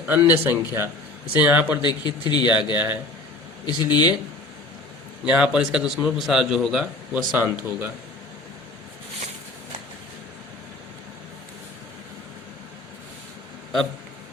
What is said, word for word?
अन्य संख्या, जैसे यहाँ पर देखिए थ्री आ गया है, इसलिए यहाँ पर इसका दशमलव प्रसार जो होगा वह शांत होगा। अब